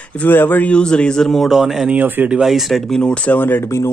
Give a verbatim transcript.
If you ever use razor mode on any of your device, Redmi Note seven, Redmi Note